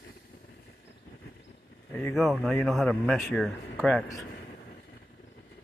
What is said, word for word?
There you go. Now you know how to mesh your cracks.